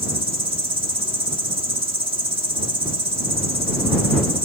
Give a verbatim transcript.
(no speech)